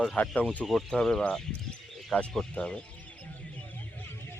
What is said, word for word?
ঘাটটা উঁচু করতে হবে বা কাজ করতে হবে।